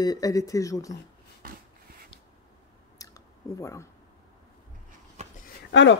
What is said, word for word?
Et elle était jolie. Voilà. Alors,